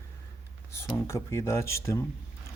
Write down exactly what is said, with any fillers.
Son kapıyı da açtım.